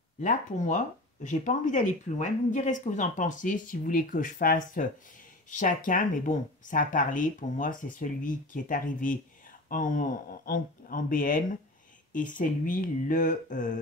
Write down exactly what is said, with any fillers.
Là, pour moi, j'ai pas envie d'aller plus loin. Vous me direz ce que vous en pensez, si vous voulez que je fasse chacun. Mais bon, ça a parlé. Pour moi, c'est celui qui est arrivé en, en, en B M. Et c'est lui le... Euh,